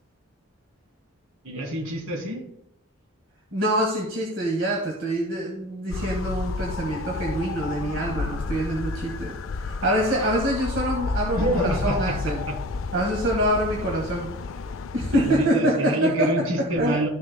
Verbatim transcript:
¿Y ya sin chiste sí? No, sin chiste, ya te estoy de- diciendo un pensamiento genuino de mi alma, no estoy haciendo chiste. A veces, a veces yo solo abro mi corazón, Axel. A veces solo abro mi corazón. Es que no le quedó un chiste malo.